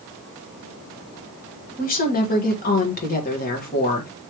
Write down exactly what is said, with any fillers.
We shall never get on together, therefore,